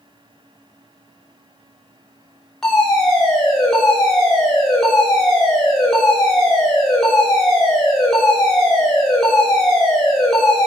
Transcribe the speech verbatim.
(no speech)